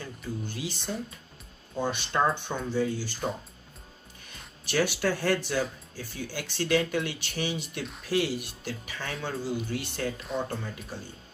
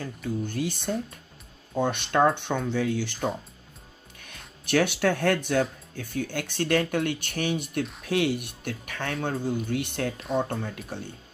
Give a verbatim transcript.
to reset or start from where you stop. Just a heads up, if you accidentally change the page, the timer will reset automatically.